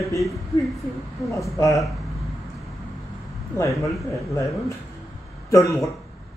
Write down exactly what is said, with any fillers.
Puis, puis, commence parไหลมันไหลมันจนหมด